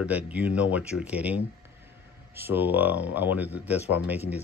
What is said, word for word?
that you know what you're getting. So uh, I wanted to, that's why I'm making this